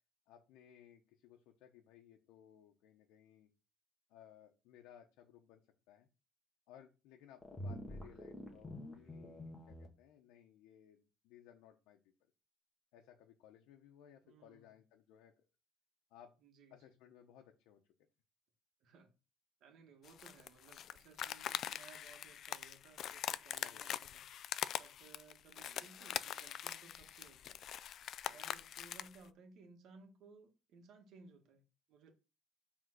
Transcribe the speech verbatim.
आपने किसी को सोचा कि भाई ये तो कहीं न कहीं अ, मेरा अच्छा ग्रुप बन सकता है और लेकिन आपको बाद में रियलाइज़ हुआ हो कि क्या कहते हैं, नहीं ये these are not my people. ऐसा कभी कॉलेज में भी हुआ या फिर कॉलेज आने हुँ। तक जो है क आप जी, जी। असेसमेंट में बहुत अच्छे हो चुके थे? अ, नहीं, नहीं वो तो है मतलब असेसमेंट में मैं बहुत अच्छा हो गया था जैसे कॉलेज में आता था। बट कभी बिल्कुल गलतियाँ तो सबसे होती है और कई बार क्या होता है कि इंसान को इंसान चेंज होता है। मुझे